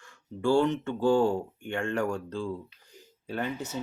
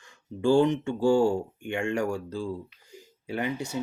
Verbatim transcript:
Don't go, వెళ్ళవద్దు. ఇలాంటి